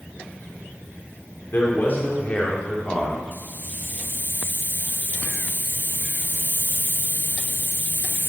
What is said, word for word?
There was no hair of her body.